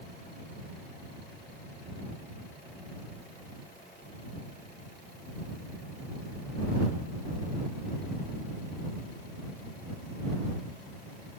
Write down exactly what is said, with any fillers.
(no speech)